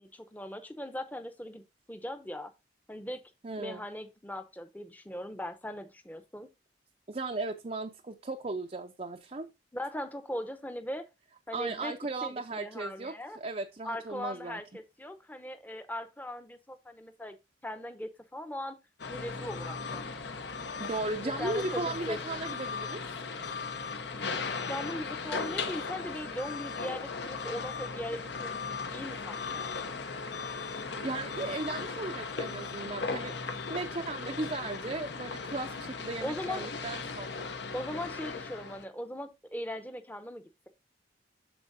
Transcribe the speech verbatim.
Çok normal. Çünkü hani zaten restorana gidip uyuyacağız ya. Hani direkt hmm. meyhaneye ne yapacağız diye düşünüyorum ben. Sen ne düşünüyorsun? Yani evet, mantıklı. Tok olacağız zaten. Zaten tok olacağız hani ve hani aynen, alkol alan da herkes meyhaneye. Yok. Evet, rahat alkol olmaz belki. Alkol alan da herkes yok. Hani e, alkol alan bir sos hani mesela kendinden geçse falan o an rezil olur akşam. Doğru. Canlı müzik olan bir mekana gidebiliriz. Canlı müzik olan ne bileyim, sen de bir long bir yerde çıkıyorsun, olmazsa bir yerde çıkıyorsun. İyi mi sanki? Yani bir eğlence olacak en azından. Mekanda güzelce, klas bir şekilde yemek. O zaman, o zaman şey düşünüyorum hani, o zaman eğlence mekanına mı gitsek?